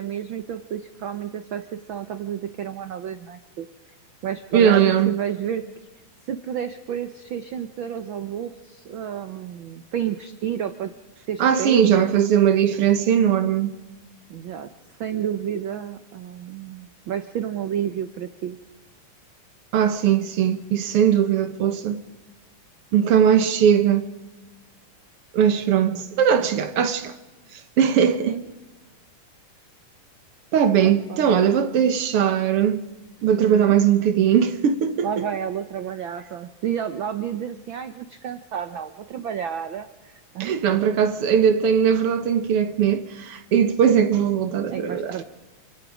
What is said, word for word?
mesmo, então por isso que realmente essa associação, estavas a dizer que era um ano ou dois, não é? Que vais pagar yeah, e vais ver que se puderes pôr esses seiscentos euros ao bolso um, para investir ou para ser Ah, sim, tempo, já vai fazer uma diferença enorme. Já, sem dúvida, um, vai ser um alívio para ti. Ah, sim, sim, isso sem dúvida, poça. Nunca mais chega. Mas pronto, mas há de chegar, há de chegar. Tá bem, então olha, vou-te deixar. Vou trabalhar mais um bocadinho. Lá vai ela trabalhar, pronto. E ela diz assim, ai, vou descansar. Não, vou trabalhar. Não, por acaso ainda tenho, na verdade tenho que ir a comer e depois é que vou voltar a trabalhar.